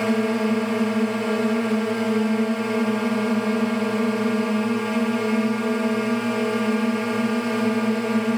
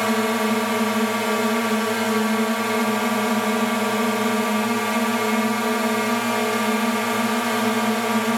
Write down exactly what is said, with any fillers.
(no speech)